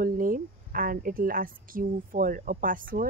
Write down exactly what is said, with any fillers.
name and it will ask you for a password.